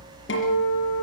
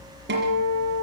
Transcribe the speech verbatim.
(no speech)